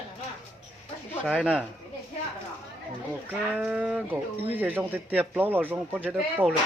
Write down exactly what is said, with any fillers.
sai nè có cái có ý gì trong tiệp lâu là trong có thể được bầu được